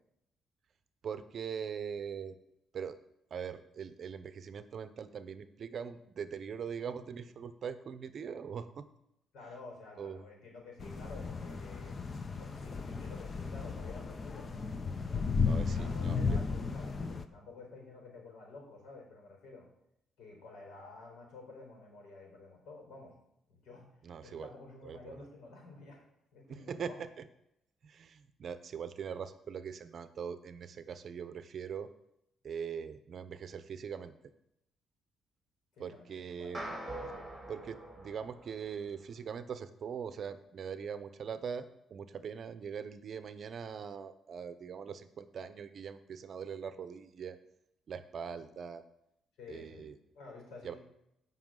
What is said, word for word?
Porque, pero, a ver, el, el envejecimiento mental también implica un deterioro, digamos, de mis facultades cognitivas, ¿o? Claro, o sea, claro, o- entiendo que sí, claro, porque yo entiendo que sí, claro, porque vamos, no, es sí, con la no, yo, edad, tampoco estoy diciendo que te vuelvas loco, ¿sabes? Pero me refiero que con la edad, macho, perdemos memoria y perdemos todo. Vamos, yo, no, es yo que igual, tampoco soy muy igual es mayor, lo verdad. estoy notando ya, ¿entiendes? Vamos. No, si igual tiene razón con lo que dicen, no, en todo- en ese caso yo prefiero eh, no envejecer físicamente, Físicamente, porque, vale. porque digamos que físicamente haces todo, o sea, me daría mucha lata o mucha pena llegar el día de mañana a, a, digamos, los cincuenta años y que ya me empiecen a doler las rodillas, la espalda, Sí, sí. eh, Bueno, visto ya, así.